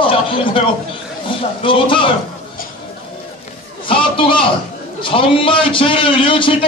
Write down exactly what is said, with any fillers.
짱이네요. 좋다. 사또가 정말 죄를 뉘우칠 때